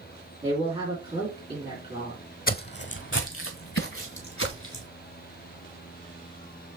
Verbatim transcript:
They will have a cloak in their claw.